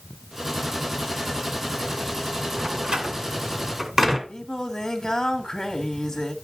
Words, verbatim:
People think I'm crazy.